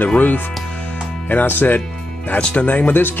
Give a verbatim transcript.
the roof. And I said, that's the name of this